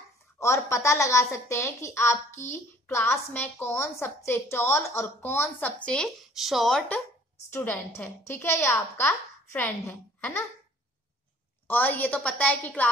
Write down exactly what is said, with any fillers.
और पता लगा सकते हैं कि आपकी क्लास में कौन सबसे टॉल और कौन सबसे शॉर्ट स्टूडेंट है, ठीक है, या आपका फ्रेंड है, है ना। और ये तो पता है कि क्लास